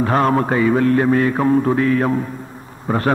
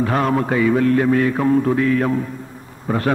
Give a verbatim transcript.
Dhamma കൈവല്യമേകം Thuriyam Prasanna